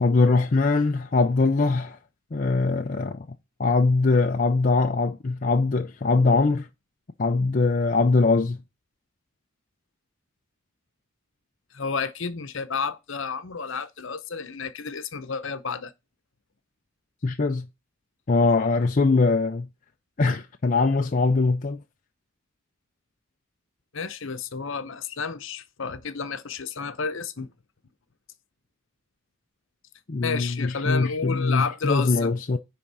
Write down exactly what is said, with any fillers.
عبد الرحمن، عبد الله، آه، عبد عبد ع- عبد عبد عبد عمرو، عبد عبد العزى. هو اكيد مش هيبقى عبد عمرو ولا عبد العزى، لان اكيد الاسم اتغير بعدها. مش لازم. هو الرسول آه، كان عمه اسمه عبد المطلب. ماشي، بس هو ما اسلمش، فاكيد لما يخش الاسلام هيغير اسمه. ماشي، مش خلينا مش نقول مش عبد لازم العزى. أوصل.